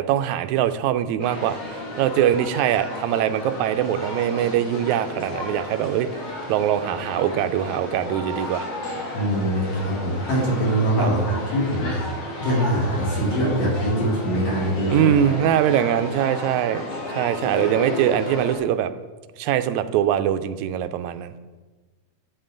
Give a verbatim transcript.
ต้องหาที่เราชอบจริงๆมากกว่าเราเจอที่ใช่อ่ะทำอะไรมันก็ไปได้หมดนะไม่ไม่ได้ยุ่งยากขนาดนั้นไม่อยากให้แบบเอ้ยลองลองหาหาโอกาสดูหาโอกาสดูจะดีกว่าอาจจะเป็นเพราะเราที่ยังหาสิ่งที่เราอยากให้จริงๆไม่ได้อืมน่าเป็นอย่างนั้นใช่ใช่ใช่ใช่เรายังไม่เจออันที่มันรู้สึกว่าแบบใช่สำหรับตัววาโลจริงๆอะไรประมาณนั้น